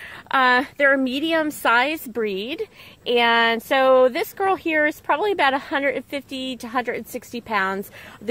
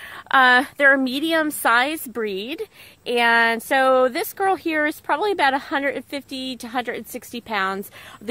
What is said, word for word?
Uh, they're a medium-sized breed, and so this girl here is probably about one hundred fifty to one hundred sixty pounds.